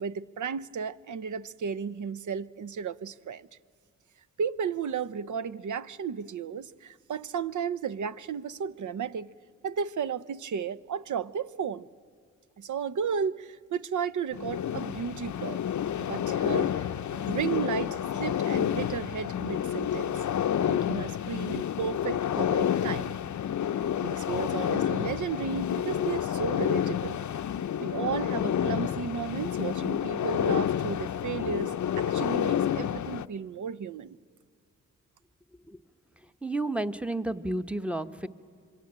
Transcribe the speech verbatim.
where the prankster ended up scaring himself instead of his friend. People who love recording reaction videos, but sometimes the reaction was so dramatic that they fell off the chair or dropped their phone. I saw a girl who tried to record a beauty vlog, but her ring light slipped and hit her head mid sentence, making her scream in perfect comedy time. This was honestly legendary because they are so relatable. We all have a clumsy moments watching people laugh through their failures actually makes everything feel more human. You mentioning the beauty vlog